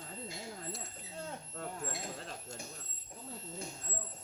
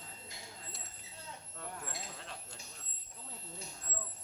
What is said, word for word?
หาที่ไหนมาเนี่ยเออเขื่อนระดับเขื่อนก็ไม่เคยหาหรอก